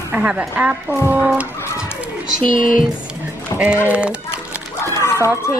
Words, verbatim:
I have an apple, cheese, and sauteed